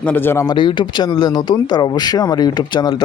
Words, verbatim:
আপনারা যারা আমার ইউটিউব চ্যানেলে নতুন তারা অবশ্যই আমার ইউটিউব চ্যানেলটা